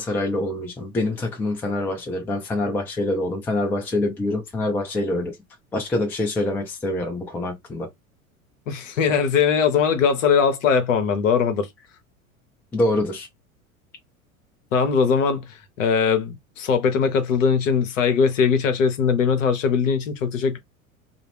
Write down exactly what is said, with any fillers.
Galatasaraylı olmayacağım. Benim takımım Fenerbahçe'dir. Ben Fenerbahçe'yle doğdum. Fenerbahçe'yle büyürüm. Fenerbahçe'yle ölürüm. Başka da bir şey söylemek istemiyorum bu konu hakkında. Yani seni o zaman Galatasaray'la asla yapamam ben. Doğru mudur? Doğrudur. Tamamdır o zaman e, sohbetime katıldığın için saygı ve sevgi çerçevesinde benimle tartışabildiğin için çok teşekkür